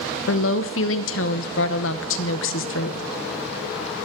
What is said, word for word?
Her low, feeling tones brought a lump to Noakes's throat.